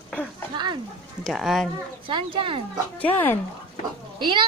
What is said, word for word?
Saan? Diyan. Saan dyan? Diyan. Ina